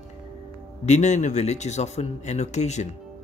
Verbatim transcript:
Dinner in a village is often an occasion.